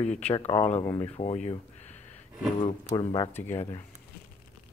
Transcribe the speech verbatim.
You check all of them before you you will put them back together.